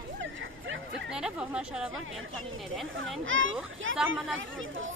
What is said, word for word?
Ձկները ողնաշարավոր կենդանիներ են, ունեն գլուխ,